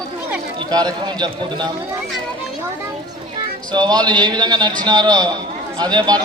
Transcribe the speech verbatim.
ఈ కార్యక్రమం జరుపుకుంటున్నాం. సో వాళ్ళు ఏ విధంగా నడిచినారో అదే పాట